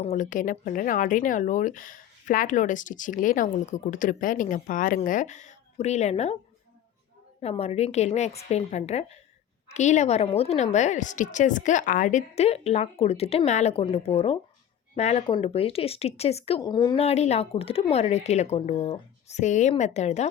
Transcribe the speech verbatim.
உங்களுக்கு என்ன பண்ணுறேன், ஆல்ரெடி நான் லோடு ஃப்ளாட் லோடு ஸ்டிச்சிங்லேயே நான் உங்களுக்கு கொடுத்துருப்பேன், நீங்கள் பாருங்கள். புரியலன்னா நான் மறுபடியும் கேளுங்க, எக்ஸ்பிளைன் பண்ணுறேன். கீழே வரும்போது நம்ம ஸ்டிச்சஸ்க்கு அடுத்து லாக் கொடுத்துட்டு மேலே கொண்டு போகிறோம். மேலே கொண்டு போயிட்டு ஸ்டிச்சஸ்க்கு முன்னாடி லாக் கொடுத்துட்டு மறுபடியும் கீழே கொண்டு வரோம். சேம் மெத்தட் தான்.